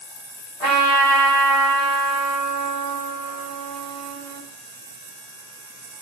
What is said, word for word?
(no speech)